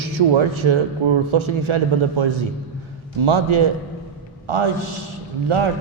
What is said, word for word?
shquar që kur thoshte një fjalë bënte poezi. Madje aq lart